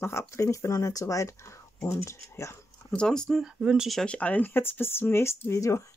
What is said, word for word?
noch abdrehen. Ich bin noch nicht so weit. Und ja, ansonsten wünsche ich euch allen jetzt bis zum nächsten Video